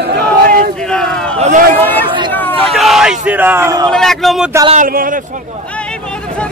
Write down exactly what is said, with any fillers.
এক নম্বর দালাল মহাদেব সরকার।